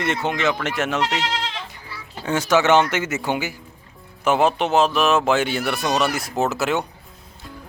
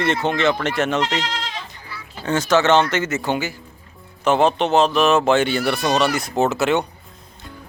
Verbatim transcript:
ਦੇਖੋਗੇ ਆਪਣੇ ਚੈਨਲ ਤੇ, ਇੰਸਟਾਗ੍ਰਾਮ ਤੇ ਵੀ ਦੇਖੋਗੇ, ਤਾਂ ਵੱਧ ਤੋਂ ਵੱਧ ਬਾਈ ਰਜਿੰਦਰ ਸਿੰਘ ਹੋਰਾਂ ਦੀ ਸਪੋਰਟ ਕਰਿਓ।